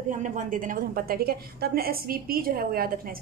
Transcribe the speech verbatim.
हमने वन दे देना, वो हमें पता है, ठीक है। तो अपने एस वी पी जो है वो याद रखना है।